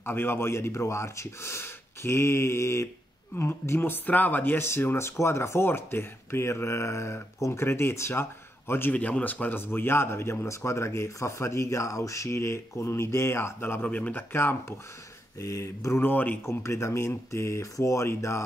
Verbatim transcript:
aveva voglia di provarci, che dimostrava di essere una squadra forte per eh, concretezza. Oggi vediamo una squadra svogliata, vediamo una squadra che fa fatica a uscire con un'idea dalla propria metà campo, eh, Brunori completamente fuori da